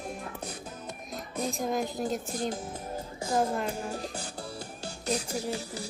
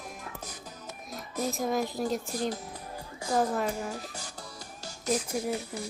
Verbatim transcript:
Neyse ben şunu getireyim. Daha var. Getirirdim.